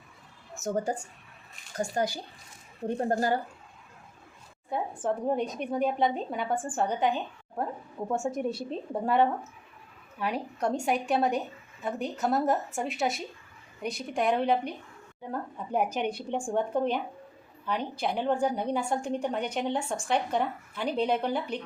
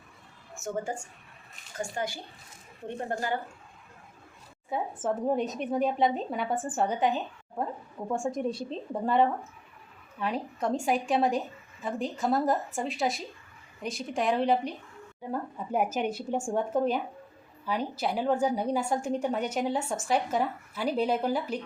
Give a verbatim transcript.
सोबतच खस्ता अशी पुरी पण बघणार आहोत. तर स्वादगृह रेसिपीजमध्ये आपलं अगदी मनापासून स्वागत आहे. आपण उपवासाची रेसिपी बघणार आहोत आणि कमी साहित्यामध्ये अगदी खमंग चविष्ट अशी रेसिपी तयार होईल आपली. तर मग आपल्या आजच्या रेसिपीला सुरुवात करूया. आणि चॅनलवर जर नवीन असाल तुम्ही तर माझ्या चॅनलला सबस्क्राईब करा आणि बेल आयकॉनला क्लिक